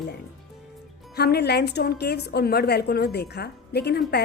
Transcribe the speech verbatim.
Land. हमने limestone caves और mud volcanoes देखा, लेकिन हम